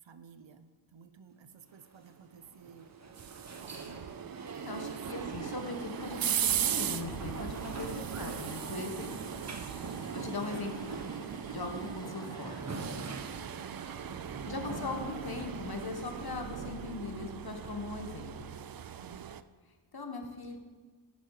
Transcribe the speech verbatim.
família. Então, muito, essas coisas podem acontecer. Eu acho que sobre pode acontecer várias. Vou te dar um exemplo de algo que aconteceu fora. Já aconteceu há algum tempo, mas é só para você entender mesmo, que eu acho que é um bom exemplo. Então, minha filha